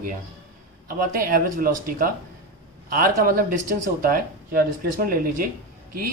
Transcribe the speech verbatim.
गया। अब आते हैं एवरेज वेलोसिटी का। आर का मतलब डिस्टेंस होता है, या डिस्प्लेसमेंट ले लीजिए कि